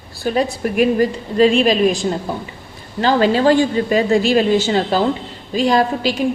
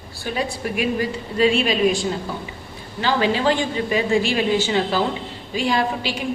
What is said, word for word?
So let's begin with the revaluation account. Now whenever you prepare the revaluation account, we have to take into